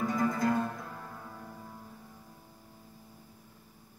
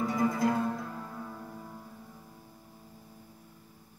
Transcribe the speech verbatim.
(no speech)